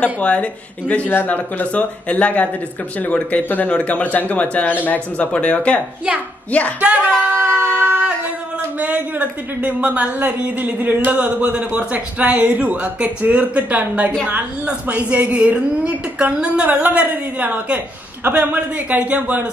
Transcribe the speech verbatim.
പോയാൽ ഇംഗ്ലീഷ് ഇല്ലാതെ നടക്കില്ല. സോ എല്ലാ കാര്യത്തിലും ഡിസ്ക്രിപ്ഷനിൽ കൊടുക്കുക. ഇപ്പൊ തന്നെ കൊടുക്കുക. നമ്മൾ ചങ്ക് മച്ചാനാണ്, മാക്സിമം സപ്പോർട്ട് ചെയ്യും. ഓക്കെ, മാഗി എടുത്തിട്ടുണ്ട്. ഇമ്മ നല്ല രീതിയിൽ ഇതിലുള്ളതും അതുപോലെ തന്നെ കുറച്ച് എക്സ്ട്രാ എരു ഒക്കെ ചേർത്തിട്ടാണ് ഉണ്ടാക്കി. നല്ല സ്പൈസി ആയിരിക്കും, എരിഞ്ഞിട്ട് കണ്ണുന്ന വെള്ളം വരുന്ന രീതിയിലാണ്. ഓക്കെ, അപ്പൊ നമ്മളിത് കഴിക്കാൻ പോവാണ്.